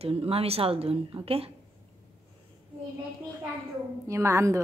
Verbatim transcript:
Dun, Mami Sal dun, okay? Yung maando.